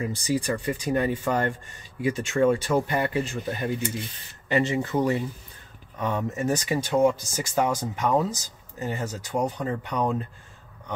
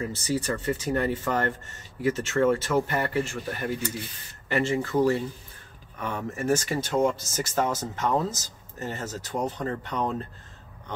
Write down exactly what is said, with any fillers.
Seats are fifteen ninety-five. You get the trailer tow package with the heavy duty engine cooling, um, and this can tow up to six thousand pounds, and it has a twelve hundred pound